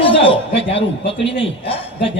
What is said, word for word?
ગજારું પકડી નહીં